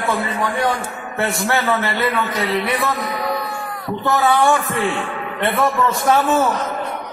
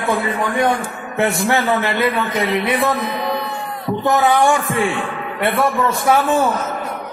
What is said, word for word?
των μνημονίων πεσμένων Ελλήνων και Ελληνίδων, που τώρα όρθιοι εδώ μπροστά μου